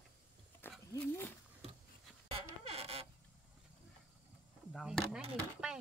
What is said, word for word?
Ini. Daun. Ini ini pe.